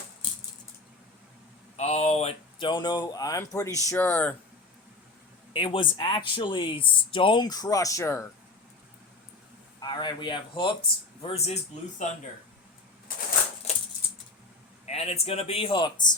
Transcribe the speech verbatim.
Oh, I don't know. I'm pretty sure it was actually Stone Crusher. Alright, we have Hooked versus Blue Thunder. And it's gonna be Hooked.